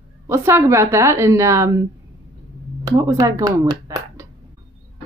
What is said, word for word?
let's talk about that. And um, what was I going with that?